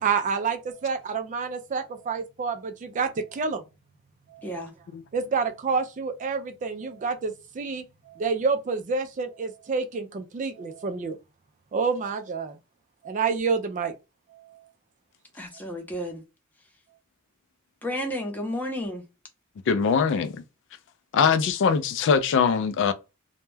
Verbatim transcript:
I, I like the sac. I don't mind the sacrifice part, but you got to kill them. Yeah. It's got to cost you everything. You've got to see that your possession is taken completely from you. Oh, my God. And I yield the mic. That's really good. Brandon, good morning. Good morning. I just wanted to touch on uh,